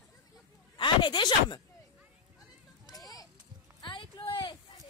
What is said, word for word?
Allez, des jambes. Allez, Chloé.